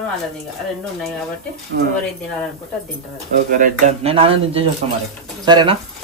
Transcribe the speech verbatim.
వాళ్ళది రెండు ఉన్నాయి కాబట్టి ఎవరైతే తినాలనుకుంటే అది తింటారు. Okay right done. నేను ఆనందించేసి వస్తాను మరి, సరేనా?